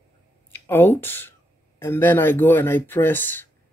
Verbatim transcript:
Alt, and then I go and I press